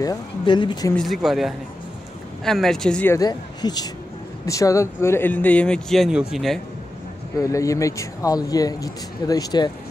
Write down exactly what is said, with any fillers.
Ya, belli bir temizlik var yani. En merkezi yerde hiç dışarıda böyle elinde yemek yiyen yok yine. Böyle yemek al ye git ya da işte